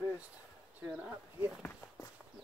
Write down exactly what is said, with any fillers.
first turn up here.